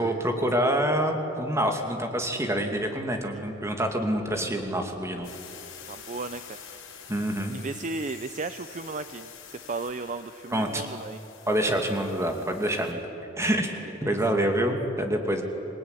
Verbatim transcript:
Vou procurar o Náufrago então pra assistir, cara. A gente devia combinar, então, juntar todo mundo pra assistir o Náufrago de novo. Uma boa, né, cara? Uhum. E vê se, vê se acha o filme lá que você falou e o nome do filme. Pronto. Pode deixar, eu te mando lá. Pode deixar. Pois valeu, viu? Até depois.